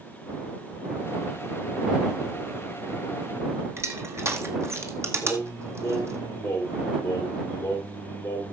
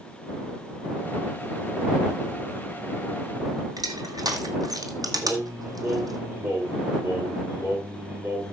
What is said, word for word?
Bom, bom, bom, bom, bom, bom.